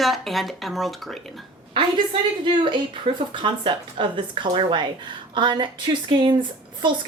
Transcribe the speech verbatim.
and emerald green. I decided to do a proof of concept of this colorway on two skeins, full skein